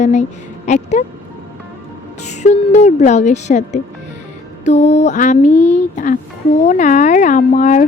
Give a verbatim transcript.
জানাই একটা সুন্দর ব্লগের সাথে। তো আমি এখন আর আমার